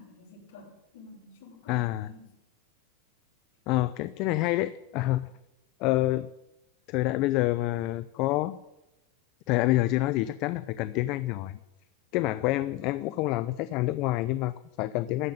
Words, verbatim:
À, ờ, cái cái này hay đấy. Ờ, ờ, thời đại bây giờ mà có thời đại bây giờ chưa nói gì chắc chắn là phải cần tiếng Anh rồi. Cái mảng của em em cũng không làm với khách hàng nước ngoài nhưng mà cũng phải cần tiếng Anh.